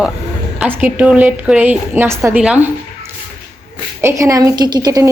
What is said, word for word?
আজকে একটু লেট করেই নাস্তা দিলাম। এখানে আমি কি কি কেটে